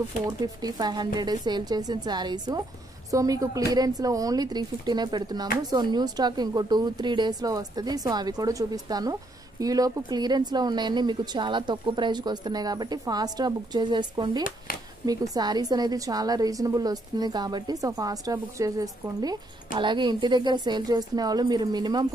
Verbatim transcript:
Four fifty five hundred sale చేసిన saris. So మీకు క్లియరెన్స్లో only three ఫిఫ్టీనే పెడుతున్నాము. సో న్యూ స్టాక్ ఇంకో టూ త్రీ డేస్లో వస్తుంది. సో అవి కూడా చూపిస్తాను. ఈలోపు క్లియరెన్స్లో ఉన్నాయన్నీ మీకు చాలా తక్కువ ప్రైస్కి వస్తున్నాయి కాబట్టి ఫాస్ట్గా బుక్ చేసేసుకోండి. మీకు శారీస్ అనేది చాలా రీజనబుల్ వస్తుంది కాబట్టి సో ఫాస్ట్గా బుక్ చేసేసుకోండి. అలాగే ఇంటి దగ్గర సేల్ చేసుకునే వాళ్ళు మీరు మినిమం